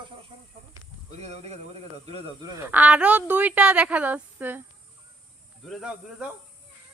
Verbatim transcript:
আরো দুইটা দেখা যাচ্ছে। দূরে যাও দূরে যাও।